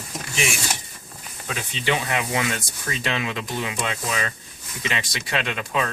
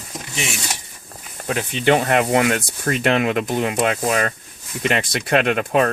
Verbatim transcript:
gauge. But if you don't have one that's pre-done with a blue and black wire, you can actually cut it apart